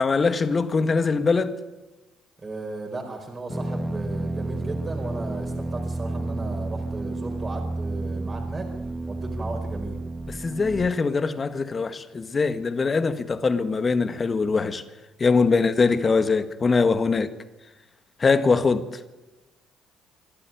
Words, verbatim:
ما قالكش بلوك وانت نازل البلد؟ آه لا، عشان هو صاحب جميل جدا، وانا استمتعت الصراحه ان انا رحت زرته وقعدت معاه هناك وقضيت معاه وقت جميل. بس ازاي يا اخي ما جراش معاك ذكرى وحشه؟ ازاي؟ ده البني ادم في تقلب ما بين الحلو والوحش، يمون بين ذلك وذاك، هنا وهناك، هاك وخد.